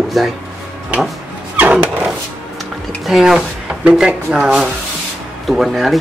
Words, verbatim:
dày đó. Tiếp theo bên cạnh uh, tủ quần áo thì